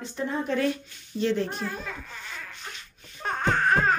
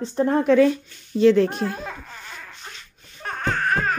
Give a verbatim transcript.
इस तरह करें। ये देखिए